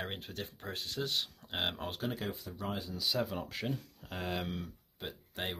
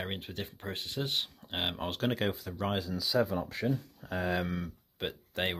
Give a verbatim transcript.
into different processors. Um, I was going to go for the Ryzen seven option, um, but they